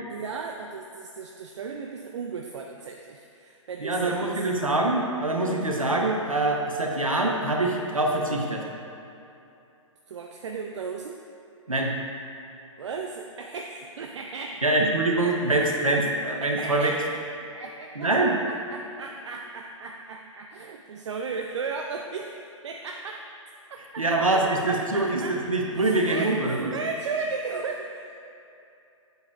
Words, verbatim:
Ja, das, das, das stelle ich mir ein bisschen ungut vor tatsächlich. Ja, da muss ich dir sagen, da muss ich dir sagen, äh, seit Jahren habe ich darauf verzichtet. Du magst keine Unterhosen? Nein. Was? Ja, Entschuldigung, wenn es häufig... Nein. Das habe ich jetzt überhaupt nicht. Ja, was? Ist das, zu, ist das nicht prügig genug? Oder?